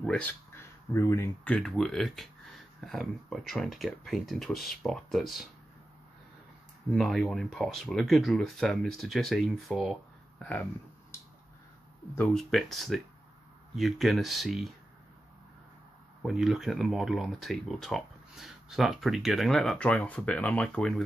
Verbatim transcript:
risk ruining good work um, by trying to get paint into a spot that's nigh on impossible. A good rule of thumb is to just aim for um, those bits that you're gonna see when you're looking at the model on the tabletop. So that's pretty good. I'm gonna let that dry off a bit, and I might go in with